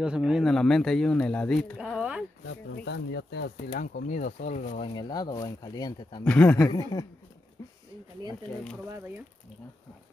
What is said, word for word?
Se me viene a la mente ahí un heladito. Estaba preguntando yo Teo si le han comido solo en helado o en caliente también. En caliente lo he probado yo. Mira.